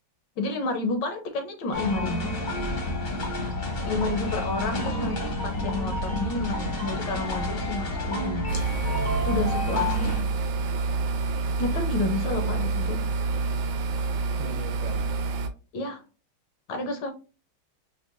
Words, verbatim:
Jadi lima ribu paling tiketnya cuma lima ribu. lima ribu per orang terus nanti parkir motornya gimana? Jadi kalau mobil cuma sepuluh ribu. Udah situasi. Nyetir juga bisa loh Pak di situ. Iya. Kan Gus